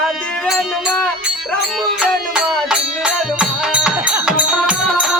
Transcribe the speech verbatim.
அது வேணுமா ரம்மு வேணுமா சின்ன வேணுமா